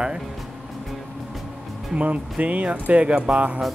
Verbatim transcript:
Mantenha, pega a barra